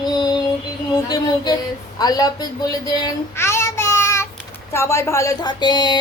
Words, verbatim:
মুখে মুখে আল্লাহ হাফেজ বলে দেন। সবাই ভালো থাকেন।